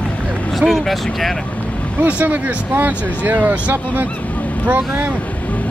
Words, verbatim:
Just who, do the best you can. Who's some of your sponsors? You have a supplement program?